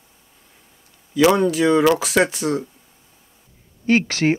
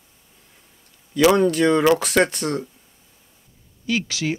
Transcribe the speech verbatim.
よんじゅうろく節。Iksi